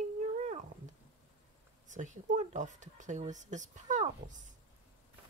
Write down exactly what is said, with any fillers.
around. So he went off to play with his pals.